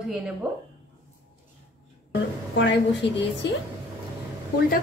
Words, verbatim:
ধুয়ে নেব। কড়াই বসিয়ে দিয়েছি। ফুলটা